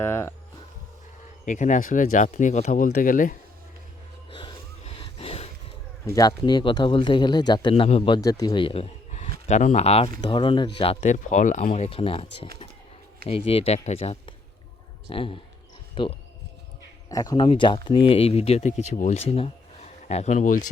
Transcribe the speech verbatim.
এখানে আসলে জাত নিয়ে কথা বলতে গেলে জাত নিয়ে কথা বলতে গেলে জাতের নামে বজ্জাতি হয়ে যাবে, কারণ আট ধরনের জাতের ফল আমার এখানে আছে। এই যে এটা একটা জাত, হ্যাঁ। তো এখন আমি জাত নিয়ে এই ভিডিওতে কিছু বলছি না, এখন বলছি